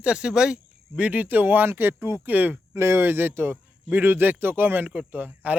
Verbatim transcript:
চাচ্ছি ভাই ভিডিওতে ওয়ান কে টু কে প্লে হয়ে যেত, ভিডিও দেখতো, কমেন্ট করতো। আর